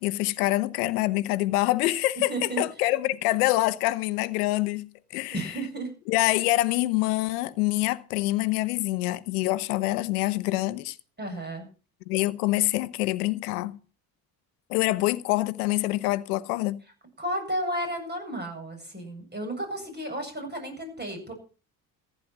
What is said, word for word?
E eu fiz, cara, eu não quero mais brincar de Barbie. Eu quero brincar de elástico, as meninas grandes. E aí era minha irmã, minha prima e minha vizinha. E eu achava elas, né, as grandes. Aham. Aí eu comecei a querer brincar. Eu era boa em corda também, você brincava de pular corda? Corda eu era normal, assim. Eu nunca consegui, eu acho que eu nunca nem tentei.